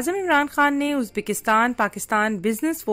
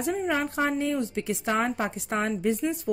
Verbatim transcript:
आज़म इमरान खान ने Uzbekistan Pakistan business